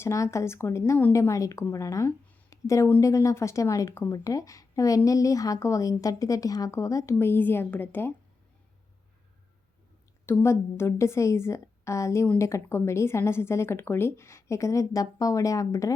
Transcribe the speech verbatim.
ಚೆನ್ನಾಗಿ ಕಲಿಸ್ಕೊಂಡಿದ್ದನ್ನ ಉಂಡೆ ಮಾಡಿ ಇಟ್ಕೊಂಬಿಡೋಣ. ಈ ಥರ ಉಂಡೆಗಳನ್ನ ಫಸ್ಟೇ ಮಾಡಿ ಇಟ್ಕೊಂಬಿಟ್ರೆ ನಾವು ಎಣ್ಣೆಯಲ್ಲಿ ಹಾಕೋವಾಗ ಹಿಂಗೆ ತಟ್ಟಿ ತಟ್ಟಿ ಹಾಕೋವಾಗ ತುಂಬ ಈಸಿ ಆಗಿಬಿಡುತ್ತೆ. ತುಂಬ ದೊಡ್ಡ ಸೈಜ್ ಅಲ್ಲಿ ಉಂಡೆ ಕಟ್ಕೊಬೇಡಿ, ಸಣ್ಣ ಸೈಜಲ್ಲೇ ಕಟ್ಕೊಳ್ಳಿ. ಯಾಕಂದರೆ ದಪ್ಪ ವಡೆ ಆಗಿಬಿಟ್ರೆ